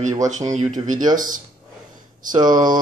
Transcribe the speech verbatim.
Be watching YouTube videos. So